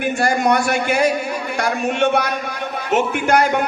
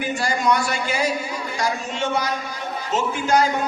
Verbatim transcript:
সাহেব মহাশয়কে তার মূল্যবান বক্তৃতা এবং